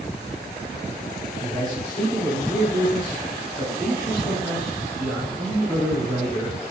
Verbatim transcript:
He has succeeded in three of these, but each was suppressed beyond any other writer